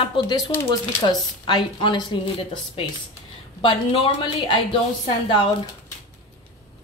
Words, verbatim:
example, this one was because I honestly needed the space. But normally I don't send out